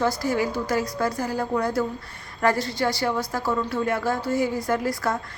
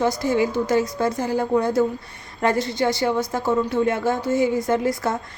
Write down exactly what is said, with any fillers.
विश्वास ठेवेल. तू तर एक्सपायर झालेला गोळ्या देऊन राजश्रीची अशी अवस्था करून ठेवली. अगं तू हे विसरलीस का